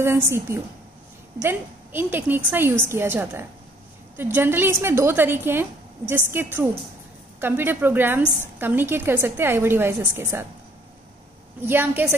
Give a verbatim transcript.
Then CPU, then in techniques का use किया जाता है। तो जनरली इसमें दो तरीके हैं जिसके थ्रू कंप्यूटर प्रोग्राम्स कम्युनिकेट कर सकते हैं आईओ डिवाइसेस के साथ। या हम कह सकते